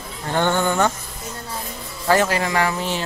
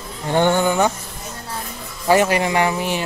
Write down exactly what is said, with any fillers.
Ano, ano, ano, ano? Tayo kay Nanami.